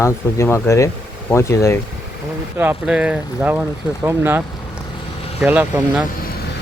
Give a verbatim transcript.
સાંજ સુધીમાં ઘરે પહોંચી જાય. મિત્રો આપણે જવાનું છે સોમનાથ, પહેલાં સોમનાથ.